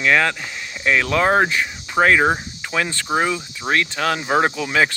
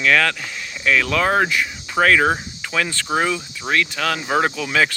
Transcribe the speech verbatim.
At a large Prater twin screw three ton vertical mixer.